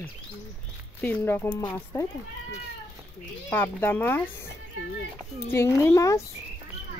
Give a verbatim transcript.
তিন রকম মাছ, তাই তো? পাবদা মাছ, চিংড়ি মাছ